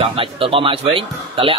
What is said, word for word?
chọn này tôi bao mai với ta lẹ